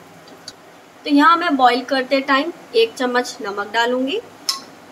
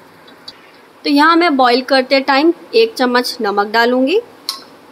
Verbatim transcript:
तो यहाँ मैं बॉईल करते टाइम एक चम्मच नमक डालूंगी